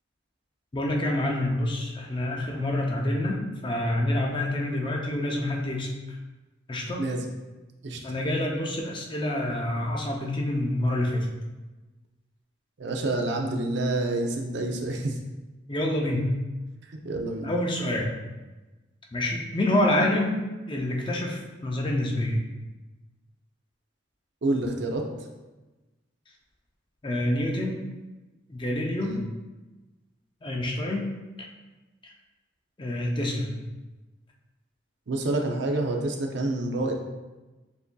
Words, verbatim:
بقول لك إيه يا معلم؟ بص، احنا اخر مرة تعادلنا، فهنلعب بقى تاني دلوقتي ولازم حد يكسب. قشطة. لازم. قشطة. انا جاي لك، بص الاسئلة اصعب بكتير من المرة اللي فاتت. يا باشا الحمد لله يسد أي سؤال. يلا بينا. يلا بينا. اول سؤال. ماشي، مين هو العالم اللي اكتشف النظرية النسبية؟ قول الاختيارات. آه نيوتن، جاليليو، مم. اينشتاين، آه تسلا. بص أقول لك على حاجة، هو تسلا كان رائد